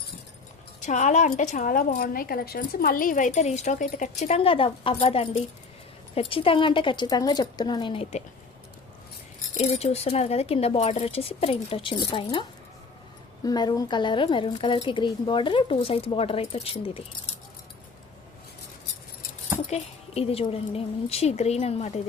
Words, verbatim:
చాలా అంటే చాలా బాగున్నాయి కలెక్షన్స్. మళ్ళీ ఇవైతే రీస్టాక్ అయితే ఖచ్చితంగా అది అవ్వదండి, ఖచ్చితంగా అంటే ఖచ్చితంగా చెప్తున్నాను నేనైతే. ఇది చూస్తున్నారు కదా, కింద బార్డర్ వచ్చేసి ప్రింట్ వచ్చింది, పైన మెరూన్ కలర్, మెరూన్ కలర్కి green border, two size border అయితే వచ్చింది ఇది. ఓకే, ఇది చూడండి మంచి గ్రీన్ అనమాట ఇది.